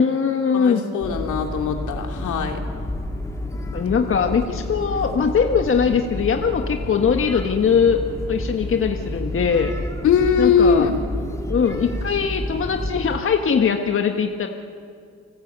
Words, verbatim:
楽しそうだなと思ったら、はい。なんかメキシコ、まあ、全部じゃないですけど、山も結構ノーリードで犬と一緒に行けたりするんで、うなんか、ーん。うん、一回友達にハイキングやって言われて行った